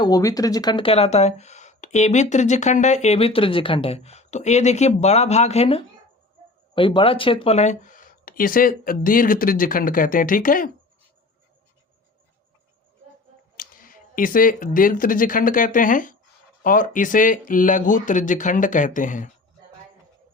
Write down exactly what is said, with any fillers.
वो भी त्रिज्यखंड कहलाता है। तो ए भी त्रिज्यखंड है, ए भी त्रिज्यखंड है। तो ए देखिए बड़ा भाग है ना, वही बड़ा क्षेत्रफल है, तो इसे दीर्घ त्रिज्यखंड कहते हैं। ठीक है, इसे दीर्घ त्रिज्यखंड कहते हैं और इसे लघु त्रिज्यखंड कहते हैं।